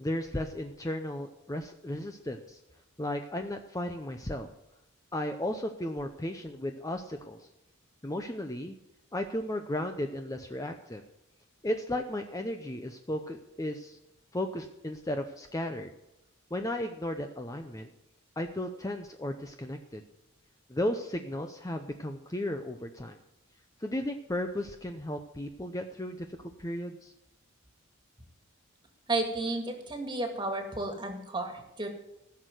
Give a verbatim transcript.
There's less internal res- resistance, like I'm not fighting myself. I also feel more patient with obstacles. Emotionally, I feel more grounded and less reactive. It's like my energy is focus is focused instead of scattered. When I ignore that alignment, I feel tense or disconnected. Those signals have become clearer over time. So do you think purpose can help people get through difficult periods? I think it can be a powerful anchor.